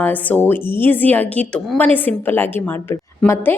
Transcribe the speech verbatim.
so ಈಸಿಯಾಗಿ ತುಂಬಾ ಸಿಂಪಲ್ಲಾಗಿ ಮಾಡಿಬಿಟ್ಟು ಮತ್ತು